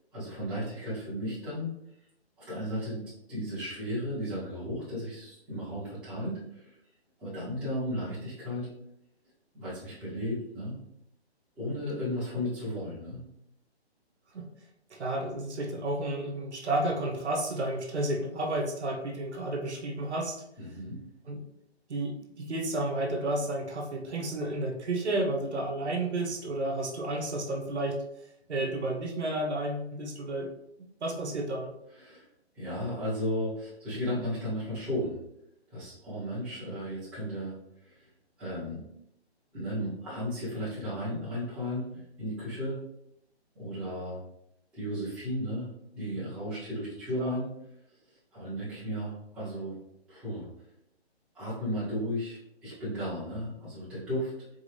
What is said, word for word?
Also von Leichtigkeit für mich dann auf der einen Seite diese Schwere, dieser Geruch, der sich im Raum verteilt, aber dann wiederum Leichtigkeit, weil es mich belebt, ne? Ohne irgendwas von mir zu wollen. Ne? Klar, das ist vielleicht auch ein, ein starker Kontrast zu deinem stressigen Arbeitstag, wie du ihn gerade beschrieben hast. Mhm. Und wie, wie geht es dann weiter? Du hast deinen Kaffee. Trinkst du ihn in der Küche, weil du da allein bist? Oder hast du Angst, dass dann vielleicht äh, du bald nicht mehr allein bist? Oder was passiert dann? Ja, also solche Gedanken habe ich dann manchmal schon. Dass, oh Mensch, äh, jetzt könnte ähm, ne, Hans hier vielleicht wieder rein, reinprallen in die Küche. Oder die Josephine, die rauscht hier durch die Tür rein. Aber dann denke ich mir, also, puh, atme mal durch, ich bin da. Ne? Also der Duft,